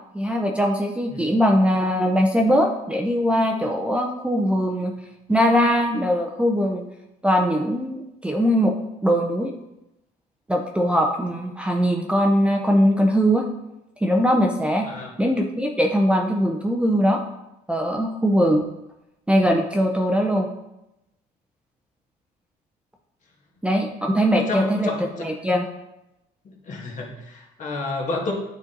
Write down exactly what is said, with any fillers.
thì hai vợ chồng sẽ di chuyển bằng bằng xe bus để đi qua chỗ khu vườn Nara, là khu vườn toàn những kiểu như một đồi núi tập tụ họp hàng nghìn con con con hươu á, thì lúc đó mình sẽ đến trực tiếp để tham quan cái vườn thú hươu đó ở khu vườn ngay gần Kyoto đó luôn. Đấy, ông thấy mệt chưa? Thấy mệt thật mệt chưa? À, vợ tôi